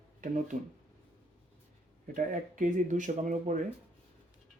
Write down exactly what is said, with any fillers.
এটা নতুন, এটা এক কেজি দুশো গ্রামের উপরে